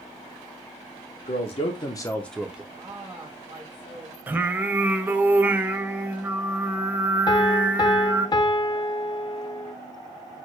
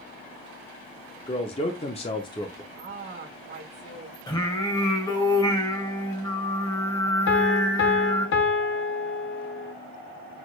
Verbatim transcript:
Girls yoke themselves to a pl- ah,